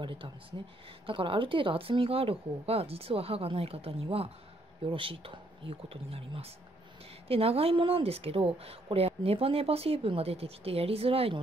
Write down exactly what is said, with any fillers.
われたんですね。だからある程度厚みがある方が実は歯がない方にはよろしいということになります。で、長芋なんですけど、これネバネバ成分が出てきてやりづらいの